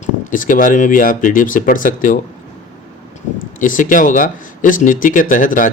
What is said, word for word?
इसके बारे में भी आप पीडीएफ से पढ़ सकते हो। इससे क्या होगा, इस नीति के तहत राज्य